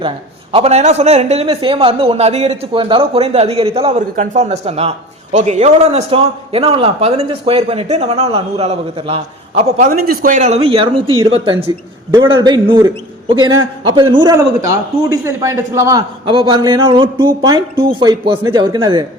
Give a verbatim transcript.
அப்ப நான் என்ன சொன்னேன், ரெண்டுலயுமே சேமா இருந்து ஒன்னு அதிகரிச்சு குறைந்தாலும் குறைந்து அதிகரித்தாலும் அவருக்கு கன்ஃபார்ம் நஷ்டம் தான். ஓகே, எவ்வளவு நஷ்டம் என்ன பண்ணலாம், பதினஞ்சு ஸ்கொயர் பண்ணிட்டு நம்ம என்ன பண்ணலாம், நூறால வகுத்துடலாம். அப்ப பதினஞ்சு ஸ்கொயர் அளவு இருநூத்தி இருபத்தஞ்சு டிவைடட் பை நூறு. ஓகேண்ணா, அப்ப இது நூறால வகுத்தா டூ டிசிமல் பாயிண்ட் வச்சுக்கலாமா? அப்ப பாருங்களேன், two point two five percentage அவருக்கு என்னது